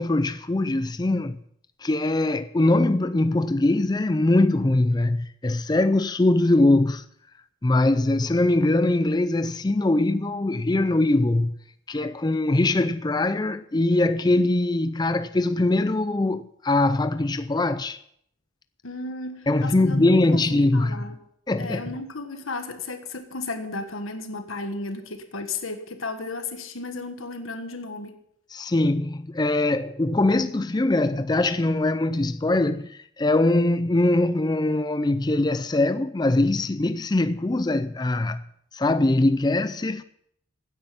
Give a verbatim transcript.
comfort food, assim, que é... O nome em português é muito ruim, né? É Cegos, Surdos e Loucos. Mas, se não me engano, em inglês é See No Evil, Hear No Evil, que é com Richard Pryor e aquele cara que fez o primeiro A Fábrica de Chocolate. Hum, é um nossa, filme bem antigo. É, eu nunca ouvi falar. Você, você consegue me dar pelo menos uma palhinha do que, que pode ser? Porque talvez eu assisti, mas eu não estou lembrando de nome. Sim. É, o começo do filme, até acho que não é muito spoiler, é um, um, um homem que ele é cego, mas ele se, meio que se recusa a, sabe, ele quer ser